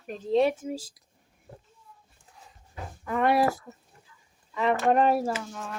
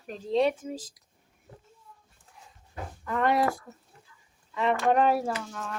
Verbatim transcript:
hediye etmiş. Arkadaşlar arkadaşlar